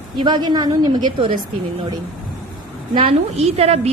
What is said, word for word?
ಇವಾಗ ನಾನು ನಿಮಗೆ ತೋರಿಸ್ತೀನಿ ನೋಡಿ. ನಾನು ಈ ತರ